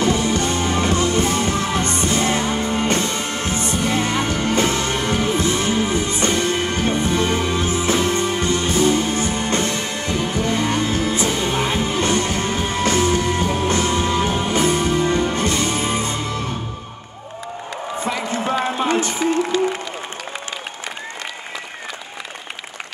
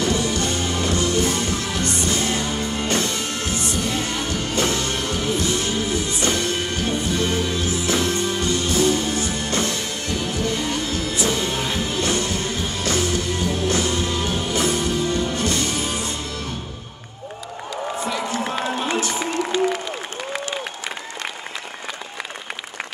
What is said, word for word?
Thank you very much.